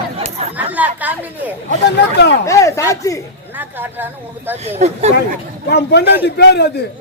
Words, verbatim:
நல்லா காமினி அதான் சாட்சி என்ன காட்டுறான்னு உனக்கு தான் தெரியும். பொண்டாட்டி பேர் அது.